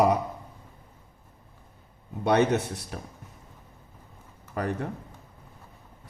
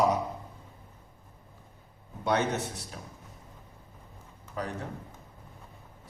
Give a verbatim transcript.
by the system by the